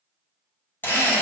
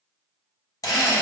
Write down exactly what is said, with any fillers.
(no speech)